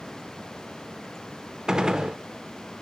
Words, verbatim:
(no speech)